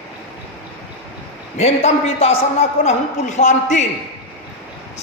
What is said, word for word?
Mem tampi ta sanna kona hung pul hlan tin